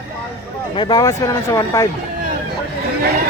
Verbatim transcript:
May bawas pa naman sa one five.